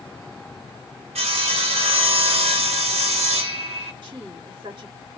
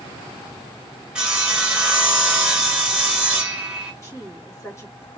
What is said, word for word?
Cheese is such a